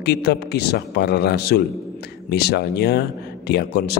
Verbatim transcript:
kitab kisah para rasul. Misalnya di akun